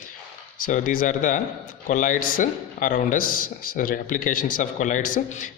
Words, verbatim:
So these are the colloids around us, sorry, applications of colloids.